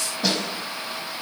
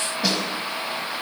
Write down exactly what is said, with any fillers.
(no speech)